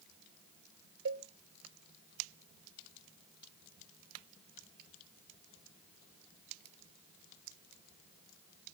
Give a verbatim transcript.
(no speech)